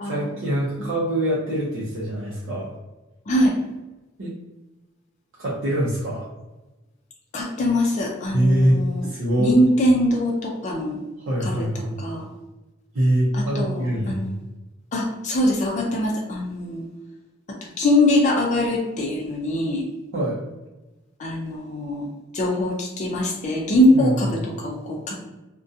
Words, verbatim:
さっきなんか株やってるって言ってたじゃないですか。はい。え、買ってるんですか？買ってます。あええ、のー、すごっ。任天堂とかのはいは株といはか、い。ええ、上がってあと、るんや。あの、あ、そうです、上がってます。あの、あと、金利が上がるっていうのに、はい。あの、情報を聞きまして、銀行株うんとかをこう買っ